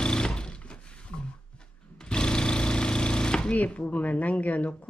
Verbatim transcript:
위에 부분만 남겨놓고